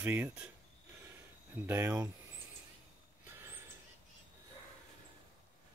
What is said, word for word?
vent and down.